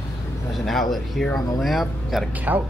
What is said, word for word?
There's an outlet here on the lamp. Got a couch.